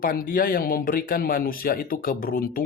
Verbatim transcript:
Pan Dia yang memberikan manusia itu keberuntungan